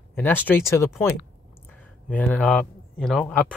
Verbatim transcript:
And that's straight to the point. And, uh, you know, I